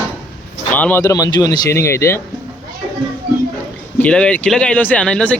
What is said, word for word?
Mall మాత్రం మంచిగా ఉంది షేనింగ్ అయితే. కిలక కిలక ఐదు వస్తాయి అన్న, ఎన్ని వస్తాయి